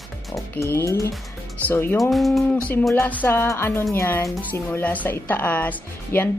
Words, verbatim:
Okay? So, yung simula sa ano niyan, simula sa itaas, yan